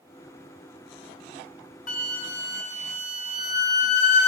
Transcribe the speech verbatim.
(no speech)